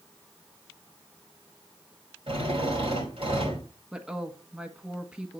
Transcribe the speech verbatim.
But oh, my poor people.